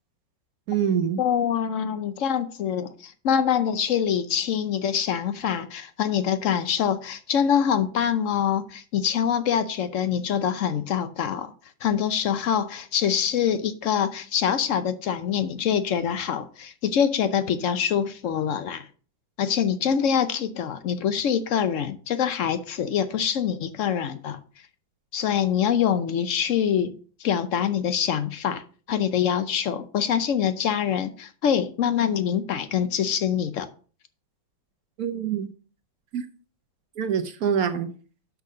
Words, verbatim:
对嗯。啊，你这样子慢慢的去理清你的想法和你的感受，真的很棒哦。你千万不要觉得你做的很糟糕，很多时候只是一个小小的转念，你就会觉得好，你就会觉得比较舒服了啦。而且你真的要记得，你不是一个人，这个孩子也不是你一个人的，所以你要勇于去表达你的想法和你的要求。我相信你的家人会慢慢明白跟支持你的。嗯，这样子出来。